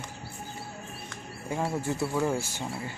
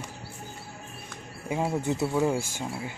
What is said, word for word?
এখানে তো জুতো পরেও এসছে অনেকে।